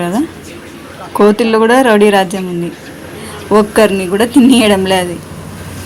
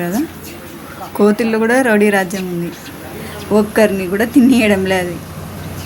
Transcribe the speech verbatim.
కదా, కోతుల్లో కూడా రౌడీ రాజ్యం ఉంది, ఒక్కరిని కూడా తినేయడం లేదు.